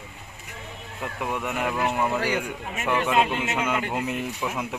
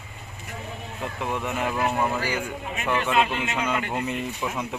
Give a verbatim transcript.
তত্ত্বাবধানে এবং আমাদের সহকারী কমিশনার ভূমি প্রশান্ত